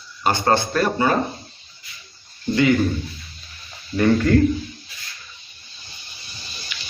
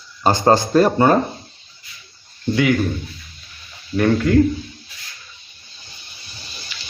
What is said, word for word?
আস্তে আস্তে আপনারা দিয়ে দিন নিমকি।